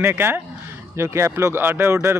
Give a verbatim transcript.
का जो कि आप लोग ऑर्डर ऑर्डर